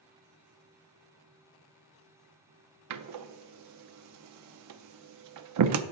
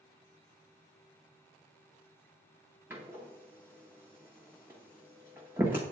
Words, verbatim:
(no speech)